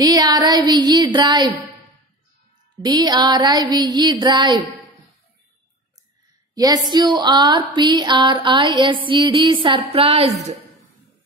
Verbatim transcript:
D R I V E drive. D R I V E drive. S U R P R I S E D surprised.